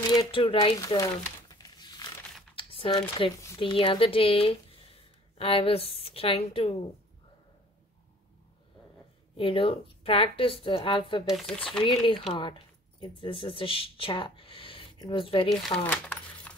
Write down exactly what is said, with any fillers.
We have to write the Sanskrit. The other day I was trying to, you know, practice the alphabets. It's really hard. It's, this is a cha. It was very hard.